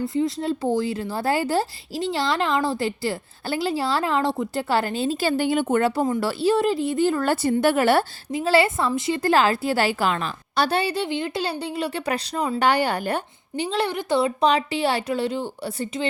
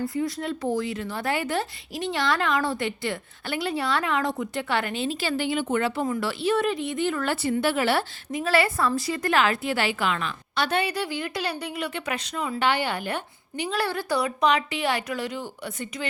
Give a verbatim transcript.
കൺഫ്യൂഷനിൽ പോയിരുന്നു. അതായത് ഇനി ഞാനാണോ തെറ്റ്, അല്ലെങ്കിൽ ഞാനാണോ കുറ്റക്കാരൻ, എനിക്ക് എന്തെങ്കിലും കുഴപ്പമുണ്ടോ, ഈ ഒരു രീതിയിലുള്ള ചിന്തകൾ നിങ്ങളെ സംശയത്തിൽ ആഴ്ത്തിയതായി കാണാം. അതായത് വീട്ടിൽ എന്തെങ്കിലുമൊക്കെ പ്രശ്നം ഉണ്ടായാൽ നിങ്ങളെ ഒരു തേർഡ് പാർട്ടി ആയിട്ടുള്ളൊരു സിറ്റുവേഷൻ